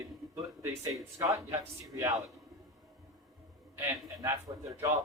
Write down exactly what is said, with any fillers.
They say, Scott, you have to see reality. And, and that's what their job